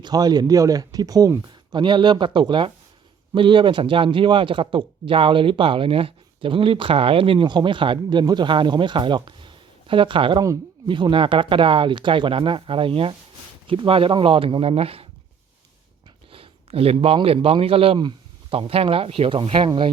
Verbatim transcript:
ทอยเหรียญเดียวเลยที่พุ่งตอนนี้เริ่มกระตุกแล้วไม่รู้จะเป็นสัญญาณที่ว่าจะกระตุกยาวเลยหรือเปล่าเลยนะอย่าเพิ่งรีบขายแอดมินคงไม่ขายเดือนพฤษภาคมคงไม่ขายหรอกถ้าจะขายก็ต้องมิถุนากรกฎาหรือไกลกว่านั้นนะอะไรเงี้ยคิดว่าจะต้องรอถึงตรงนั้นนะเหรียญบ้องเหรียญบ้องนี่ก็เริ่มสองแท่งแล้วเขียวสองแท่งอะไร